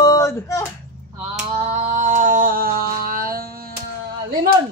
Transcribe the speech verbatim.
Ah, limon.